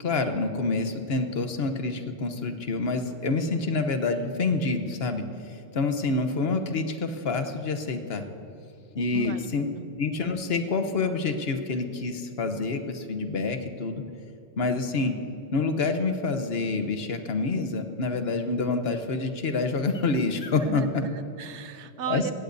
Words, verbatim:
Claro, no começo tentou ser uma crítica construtiva, mas eu me senti, na verdade, ofendido, sabe. Então, assim, não foi uma crítica fácil de aceitar. E Imagino. simplesmente eu não sei qual foi o objetivo que ele quis fazer com esse feedback e tudo, mas, assim, no lugar de me fazer vestir a camisa, na verdade me deu vontade foi de tirar e jogar no lixo. Olha, Ass